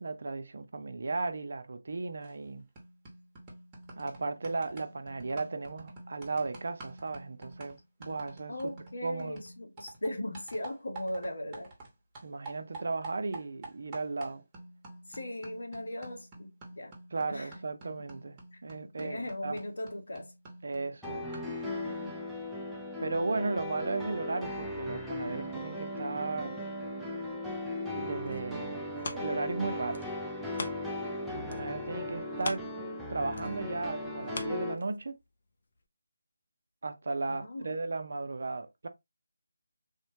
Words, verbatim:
la tradición familiar y la rutina. Y aparte la, la panadería la tenemos al lado de casa, ¿sabes? Entonces, wow, eso es súper Ok, cómodo. eso es demasiado cómodo, la verdad. Imagínate trabajar y ir al lado. Sí, bueno, adiós, ya. Claro, exactamente. Eh, eh, Llegas en un ah, minuto a tu casa. eso. Pero bueno, lo malo es el horario, porque los panaderos tienen que estar desde el horario muy raro. Tienen que estar trabajando ya a las diez de la noche hasta las Wow. tres de la madrugada. Claro,